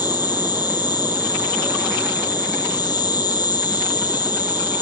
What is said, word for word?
(no speech)